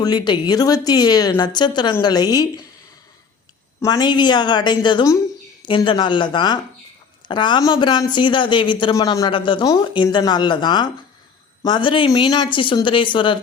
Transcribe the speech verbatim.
உள்ளிட்ட இருபத்தி ஏழு நட்சத்திரங்களை மனைவியாக அடைந்ததும் இந்த நாளில் தான். ராமபிரான் சீதாதேவி திருமணம் நடந்ததும் இந்த நாளில் தான். மதுரை மீனாட்சி சுந்தரேஸ்வரர்